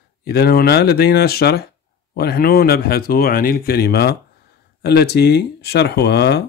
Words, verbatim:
إذن هنا لدينا الشرح، ونحن نبحث عن الكلمة التي شرحها